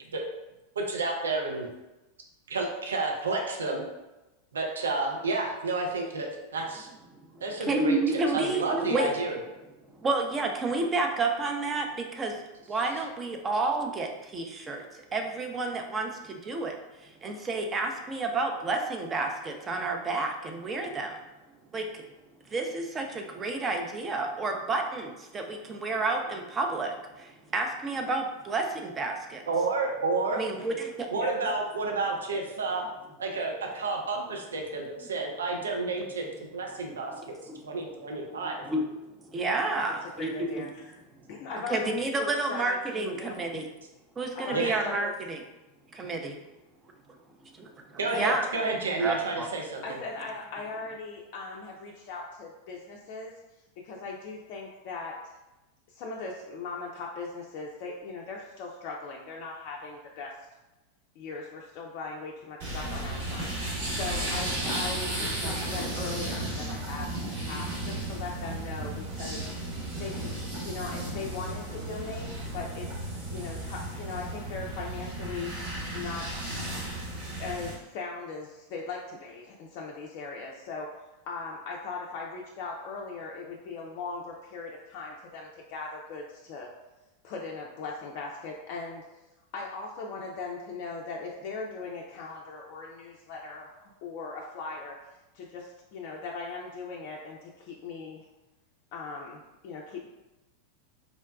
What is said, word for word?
that puts it out there and collects them. But uh, yeah, no, I think that that's that's a can, great can we, I love the wait, idea. Well, yeah, can we back up on that? Because why don't we all get t-shirts, everyone that wants to do it, and say, ask me about blessing baskets on our back and wear them. Like, this is such a great idea. Or buttons that we can wear out in public. Ask me about blessing baskets. Or, or, I mean, what, what about, what about if, uh, like a, a car bumper sticker that said, I donated to blessing baskets in twenty twenty-five. Yeah. That's a great idea. Okay, we need a little marketing committee. Who's going to be our marketing committee? Go ahead, yeah. Go ahead, Jen. I'm trying to say something. I said I, I already um, have reached out to businesses because I do think that some of those mom and pop businesses, they, you know, they're still struggling. They're not having the best years. We're still buying way too much stuff on Amazon. So I, I reached out to them earlier than I have in the past, just to let them know because they, you know, if they wanted to donate, but it's, you know, tough, you know, I think they're financially not as sound as they'd like to be in some of these areas. So um, I thought if I reached out earlier, it would be a longer period of time for them to gather goods to put in a blessing basket. And I also wanted them to know that if they're doing a calendar or a newsletter or a flyer, to just, you know, that I am doing it and to keep me, um, you know, keep